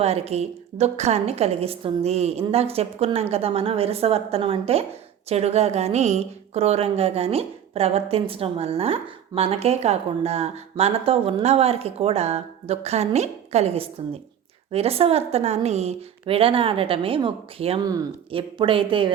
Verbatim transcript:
వారికి దుఃఖాన్ని కలిగిస్తుంది. ఇందాక చెప్పుకున్నాం కదా మనం, విరసవర్తనం అంటే చెడుగా కానీ క్రూరంగా కానీ ప్రవర్తించడం వలన మనకే కాకుండా మనతో ఉన్నవారికి కూడా దుఃఖాన్ని కలిగిస్తుంది. విరసవర్తనాన్ని విడనాడటమే ముఖ్యం. ఎప్పుడైతే